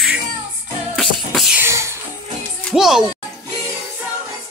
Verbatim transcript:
Whoa!